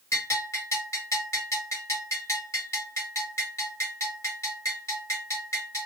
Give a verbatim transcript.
(no speech)